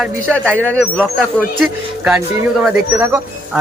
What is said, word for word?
আর বিষয় তাই জন্য আমি ব্লগটা করছি, কন্টিনিউ তোমরা দেখতে থাকো।